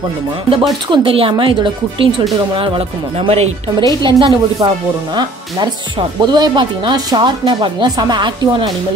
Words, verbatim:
பண்ணுமா இந்த பேர்ட்ஸ்க்கும் தெரியாம இதோட குட்டின்னு சொல்லிட்டு ரொம்ப நாள் வளர்க்குமா. நம்பர் எயிட் நம்ம எயிட்ல இருந்து அந்த பத்தி பார்க்க போறோம்னா நர்ஸ் ஷார்க். பொதுவாக பாத்தீங்கன்னா ஷார்க்னா பாத்தீங்கன்னா செம ஆக்டிவான அனிமல்.